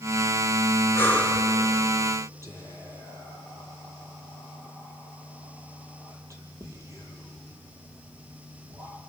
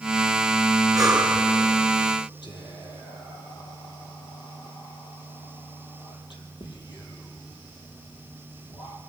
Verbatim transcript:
Wow.